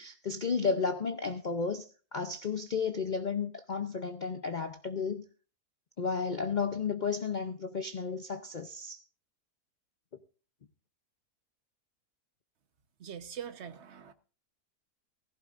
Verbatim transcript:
The skill development empowers us to stay relevant, confident, and adaptable while unlocking the personal and professional success. Yes, you're right.